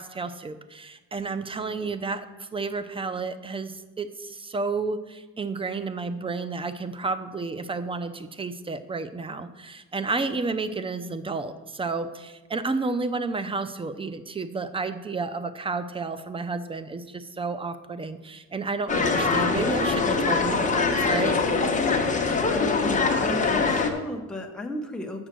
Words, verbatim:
oxtail soup. And I'm telling you, that flavor palette has, it's so ingrained in my brain that I can probably, if I wanted to, taste it right now. And I even make it as an adult. So, and I'm the only one in my house who will eat it too. The idea of a cow tail for my husband is just so off-putting. And I don't understand. Maybe I shouldn't have told him, right? But I'm pretty open.